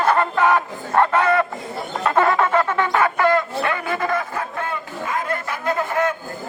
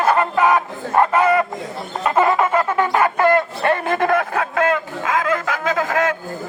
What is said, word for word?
সন্তান। অতএব পৃথিবীতে যতদিন থাকবে এই নীতি দেশ থাকবে আর এই বাংলাদেশে